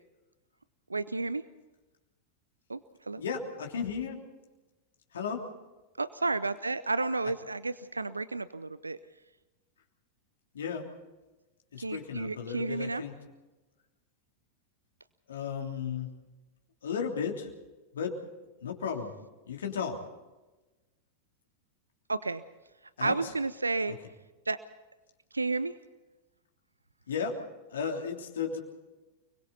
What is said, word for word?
Wait, can you hear me? Oh, hello? Yeah, I can hear you. Hello? Oh, sorry about that. I don't know. It's, I guess it's kind of breaking up a little bit. Yeah, it's can breaking you, up a little bit, I think. Um, a little bit, but no problem. You can talk. Okay. I was going to say okay. that, can you hear me? Yeah, uh, it's the...